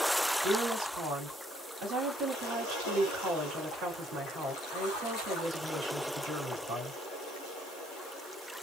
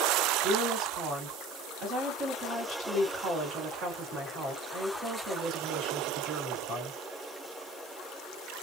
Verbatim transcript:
During this time, as I have been obliged to leave college on account of my health, I enclose my resignation to the German Fund.